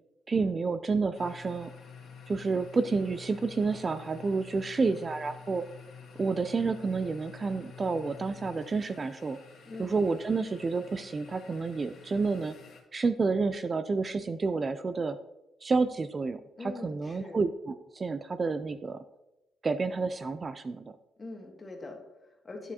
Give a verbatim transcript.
并没有真的发生，就是不停语气不停地想，还不如去试一下，然后我的先生可能也能看到我当下的真实感受。比如说我真的是觉得不行，他可能也真的能深刻地认识到这个事情对我来说的消极作用，他可嗯，能会是。展现他的那个改变他的想法什么的。嗯，对的。而且